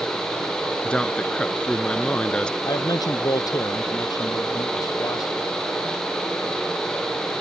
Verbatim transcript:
doubt that crept through my mind as I have mentioned Voltaire. You can mention the philosopher.